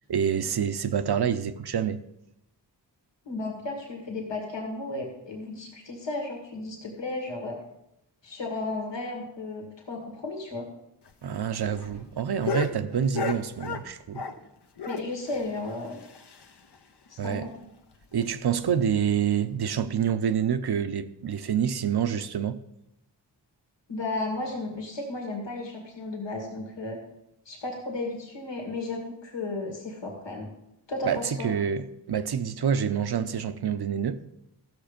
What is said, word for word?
Et ces, ces bâtards-là, ils écoutent jamais. Bah, au pire, tu lui fais des pâtes carbo et, et vous discutez de ça. Genre, tu lui dis, s'il te plaît, genre, euh, sur euh, en vrai, on peut, on peut trouver un compromis, tu vois. Ah, j'avoue. En vrai, en vrai, t'as de bonnes idées en ce moment, je trouve. Mais je sais, genre, euh, Ouais. ça. Et tu penses quoi des, des champignons vénéneux que les, les phénix ils mangent justement? Bah, moi, j'aime, je sais que moi, j'aime pas les champignons de base, donc euh, j'ai pas trop d'avis dessus, mais, mais j'avoue que euh, c'est fort quand même. Toi, t'en Bah, tu penses sais quoi? que, bah, tu sais que dis-toi, j'ai mangé un de ces champignons vénéneux.